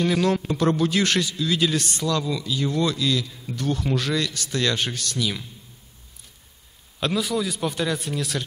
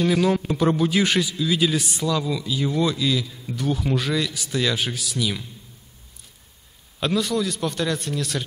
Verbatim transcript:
но, пробудившись, увидели славу Его и двух мужей, стоявших с Ним». Одно слово здесь повторяется несколько